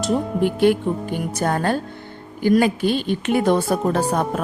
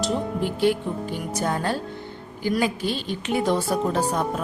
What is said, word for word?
To PK cooking channel. இன்னைக்கு இட்லி தோசை கூட சாப்பிட்றோம்.